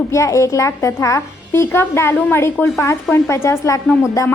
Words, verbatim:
રૂપિયા એક લાખ તથા પિકઅપ ડાલુ મળી કુલ પાંચ પોઈન્ટ પચાસ લાખનો મુદ્દામાલ